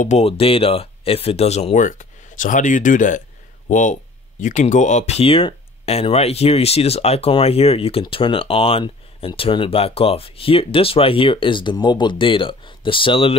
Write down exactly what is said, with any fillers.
mobile data if it doesn't work. So how do you do that? Well, you can go up here, and right here, you see this icon right here, you can turn it on and turn it back off. Here, this right here is the mobile data. The cellular